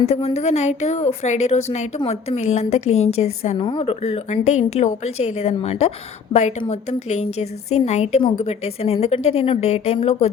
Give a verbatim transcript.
అంతకు ముందుగా night Friday రోజు నైట్ మొత్తం ఇల్లంతా క్లీన్ చేశాను. అంటే ఇంట్లో లోపల చేయలేదన్నమాట, బయట మొత్తం క్లీన్ చేసేసి నైటే ముగ్గు పెట్టేశాను. ఎందుకంటే నేను డే టైంలో